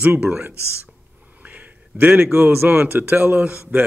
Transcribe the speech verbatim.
exuberance. Then it goes on to tell us that